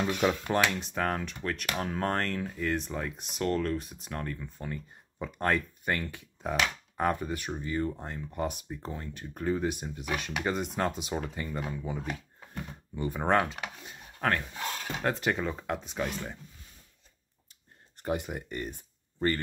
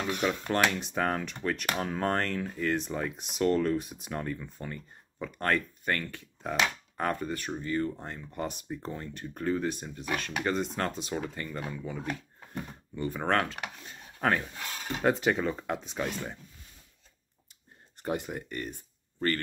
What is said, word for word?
And we've got a flying stand, which on mine is like so loose, it's not even funny. But I think that after this review, I'm possibly going to glue this in position because it's not the sort of thing that I'm going to be moving around. Anyway, let's take a look at the Sky Sleigh. Sky Sleigh is